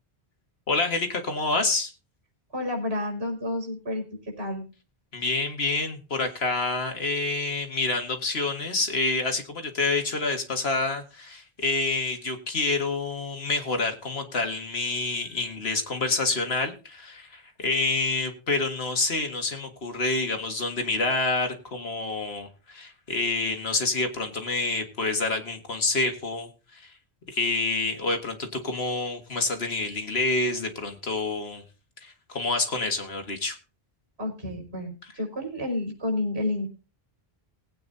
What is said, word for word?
Hola Angélica, ¿cómo vas? Hola Brandon, todo súper, ¿y tú qué tal? Bien, bien, por acá eh, mirando opciones. Eh, así como yo te había dicho la vez pasada, eh, yo quiero mejorar como tal mi inglés conversacional, eh, pero no sé, no se me ocurre, digamos, dónde mirar, como eh, no sé si de pronto me puedes dar algún consejo. Eh, o de pronto tú cómo, cómo estás de nivel de inglés, de pronto, ¿cómo vas con eso, mejor dicho? Ok, bueno, yo con el, con in- el inglés